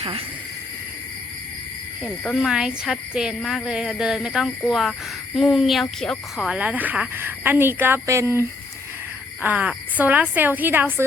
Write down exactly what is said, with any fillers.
ค่ะเห็นต้นไม้ชัดเจนมากเลยเดินไม่ต้องกลัวงูเงี้ยวเขี้ยวขอแล้วนะคะอันนี้ก็เป็นโซลาร์เซลล์ที่ดาวซื้อ